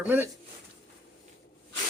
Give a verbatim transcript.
minutes.